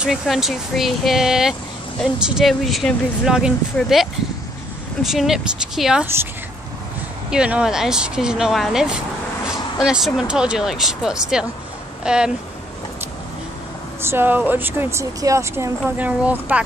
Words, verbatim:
Rick one two three here, and today we're just going to be vlogging for a bit. I'm just going to nip to the kiosk. You don't know where that is because you know where I live, unless someone told you, like, but still. Um, so we're just going to the kiosk and then we're probably going to walk back